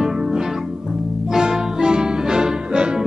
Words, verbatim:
(no speech)